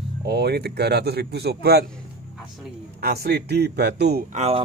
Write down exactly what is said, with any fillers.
Oh, ini tiga ratus ribu sobat. Asli. Asli di Batu Alam.